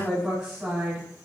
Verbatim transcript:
hydroxide